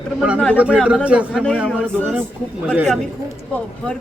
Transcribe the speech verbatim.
पण आम्ही दोघं थिएटरचे असल्यामुळे आम्हाला दोघांना खूप मजा येते. आम्ही खूप